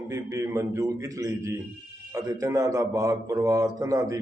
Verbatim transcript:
ਬੀਬੀ Manju Italy ਜੀ ਅਤੇ ਤਿੰਨਾਂ ਦਾ ਬਾਗ ਪਰਿਵਾਰ, ਤਿੰਨਾਂ ਦੀ